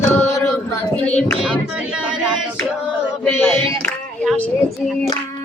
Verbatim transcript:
તોરું પગલી મેં કલર શોભે